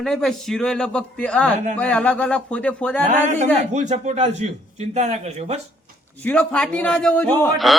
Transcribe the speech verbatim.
નહીં ભાઈ શીરો એટલે ભક્તિ ભાઈ અલગ અલગ ફોદે ફોદા ના થઈ જાય. ફૂલ સપોર્ટ આલશું, ચિંતા ના કરશો. બસ શીરો ફાટી ના જવો જોઈએ.